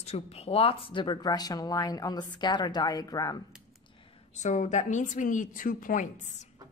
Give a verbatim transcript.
to plot the regression line on the scatter diagram. So that means we need two points.